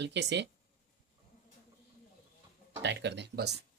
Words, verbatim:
हल्के से टाइट कर दें बस।